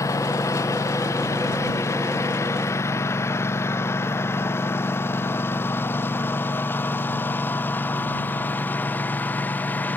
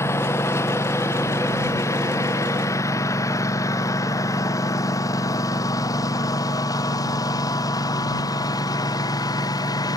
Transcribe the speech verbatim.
(no speech)